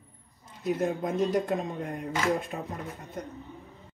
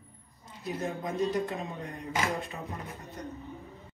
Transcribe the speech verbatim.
ಇದು ಬಂದಿದ್ದಕ್ಕೆ ನಮಗೆ ವಿಡಿಯೋ ಸ್ಟಾಪ್ ಮಾಡ್ಬೇಕಂತ.